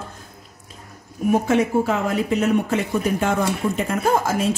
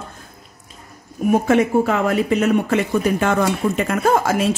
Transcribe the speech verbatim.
ముక్కలు ఎక్కువ కావాలి, పిల్లలు ముక్కలు ఎక్కువ తింటారు అనుకుంటే కనుక నేను